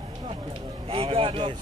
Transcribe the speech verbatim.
tiga dua